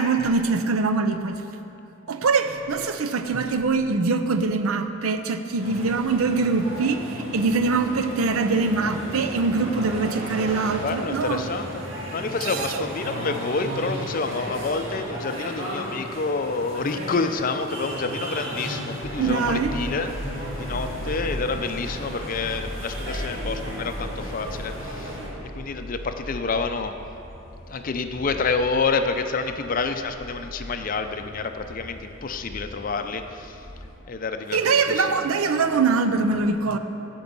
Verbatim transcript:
molto mi ci nascondevamo lì poi. Oppure, non so se facevate voi il gioco delle mappe, cioè ci dividevamo in due gruppi e disegnavamo per terra delle mappe e un gruppo doveva cercare l'altro. Guarda, no? Interessante. Noi facevamo nascondino come voi, però lo facevamo una volta in un giardino di un mio amico ricco, diciamo, che aveva un giardino grandissimo, quindi usavamo le pile di notte ed era bellissimo perché nascondersi nel bosco non era tanto facile. E quindi le partite duravano anche di due o tre ore perché c'erano i più bravi che si nascondevano in cima agli alberi, quindi era praticamente impossibile trovarli ed era divertente. E noi avevamo, noi avevamo un albero, me lo ricordo.